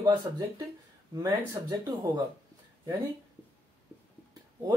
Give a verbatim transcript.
बाद subject main subject होगा, यानी